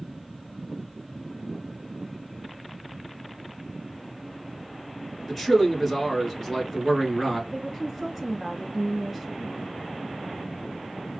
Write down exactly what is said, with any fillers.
The trilling of his R's was like the whirring rot. They were consulting about it in the nursery.